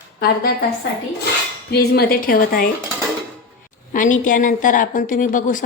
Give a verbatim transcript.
अर्धा तासासाठी फ्रीजमध्ये ठेवत आहे आणि त्यानंतर आपण तुम्ही बघू शकता